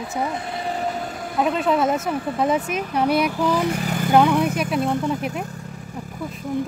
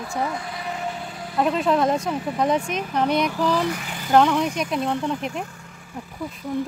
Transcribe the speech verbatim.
আচ্ছা, আশা করি সবাই ভালো আছো। আমি খুব ভালো আছি। আমি এখন রওনা হয়েছি একটা নিমন্ত্রণ খেতে। খুব সুন্দর